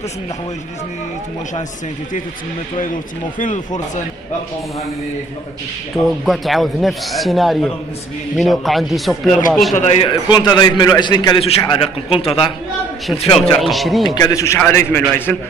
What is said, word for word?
قسم الحوايج اللي تما شان السانتيتي وتسمى تريدو تسمى فين الفرصه توقع تعاود نفس السيناريو من يوقع عندي سوبر مارشي كنت هذا يثمنوا عشرين كاليس وشحال رقم كنت هذا شفت عشرين كاليس وشحال يثمنوا عشرين